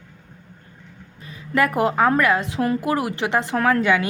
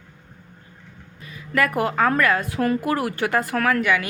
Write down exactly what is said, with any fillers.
দেখো আমরা শঙ্কুর উচ্চতা সমান জানি